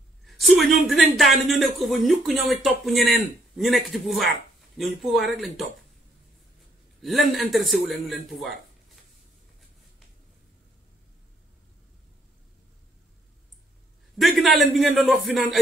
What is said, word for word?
suba ñoom dinañ daan ñu nekk ko fa ñukk ñoom topp ñeneen ñu nekk ci pouvoir ñooñu pouvoir rek lañ topp lenn intéressé wu leen lu leen pouvoir dégg naa leen bi ngeen doon wax fi naan